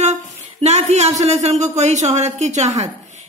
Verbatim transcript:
ना थी आप सल्लल्लाहु अलैहि वसल्लम को कोई शोहरत की चाहत।